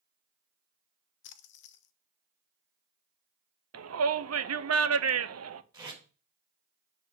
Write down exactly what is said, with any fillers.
Of the humanities.